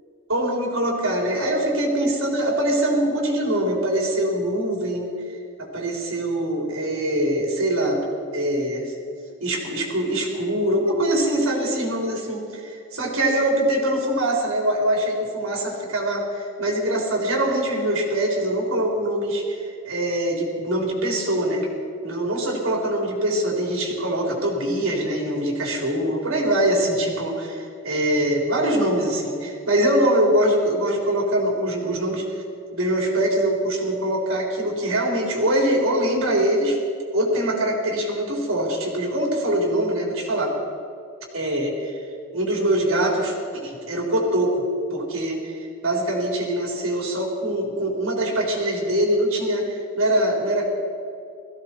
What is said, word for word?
Qual nome colocar, né? Aí eu fiquei pensando, apareceu um monte de nome, apareceu nuvem, apareceu, é, sei lá, é, escu- escu- escuro, alguma coisa assim, sabe? Esses nomes assim. Só que aí eu optei pelo fumaça, né? Eu, eu achei que o fumaça ficava mais engraçado. Geralmente os meus pets, eu não coloco nomes, é, de nome de pessoa, né? Não, não sou de colocar nome de pessoa, tem gente que coloca Tobias, né, em nome de cachorro, por aí vai, assim, tipo, é, vários nomes, assim. Mas eu não, eu gosto, eu gosto de colocar no- os, os nomes dos meus pets, eu costumo colocar aquilo que realmente ou, ele, ou lembra eles, ou tem uma característica muito forte. Tipo, como tu falou de nome, né? Vou te falar. É, um dos meus gatos era o Cotoco, porque basicamente ele nasceu só com, com uma das patinhas dele, não tinha, não era, não era